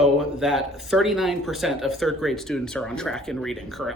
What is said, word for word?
that thirty-nine percent of third grade students are on track in reading currently.